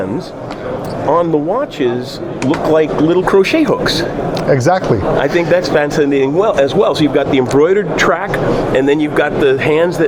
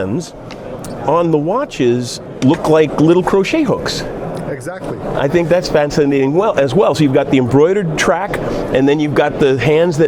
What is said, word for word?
on the watches look like little crochet hooks. Exactly. I think that's fascinating well as well. So you've got the embroidered track, and then you've got the hands that